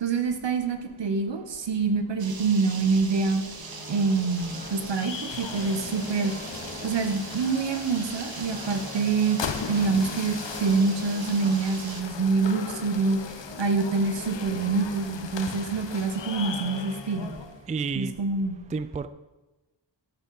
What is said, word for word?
Entonces esta isla que te digo, sí me parece como una buena idea, eh, pues para ir, porque pues es súper, o sea, es muy hermosa y aparte, digamos que tiene muchas amenidades, es muy luxury, hay hoteles súper bonitos, entonces lo que lo hace como más en ese estilo. Es Y como, te impor-